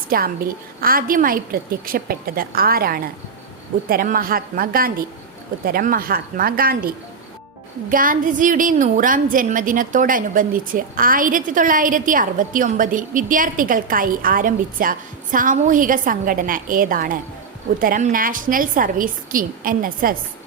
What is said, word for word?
സ്റ്റാമ്പിൽ ആദ്യമായി പ്രത്യക്ഷപ്പെട്ടത് ആരാണ്? ഉത്തരം മഹാത്മാഗാന്ധി. ഉത്തരം മഹാത്മാഗാന്ധി. ഗാന്ധിജിയുടെ നൂറാം ജന്മദിനത്തോടനുബന്ധിച്ച് ആയിരത്തി തൊള്ളായിരത്തി അറുപത്തി ഒമ്പതിൽ വിദ്യാർത്ഥികൾക്കായി ആരംഭിച്ച സാമൂഹിക സംഘടന ഏതാണ്? ഉത്തരം national service scheme N S S.